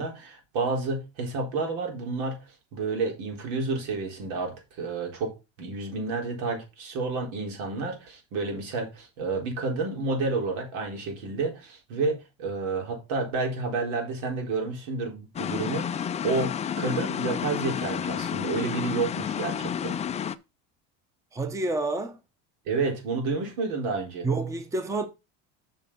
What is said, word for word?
bazı hesaplar var. Bunlar böyle influencer seviyesinde artık e, çok yüz binlerce takipçisi olan insanlar. Böyle misal e, bir kadın model olarak aynı şekilde ve e, hatta belki haberlerde sen de görmüşsündür bu durumu. O kadın yapay zekaymış aslında. Öyle biri yokmuş gerçekten. Hadi ya. Evet, bunu duymuş muydun daha önce? Yok, ilk defa